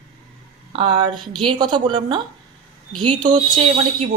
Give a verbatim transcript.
আর ঘিয়ের কথা বললাম না, ঘি তো হচ্ছে মানে কি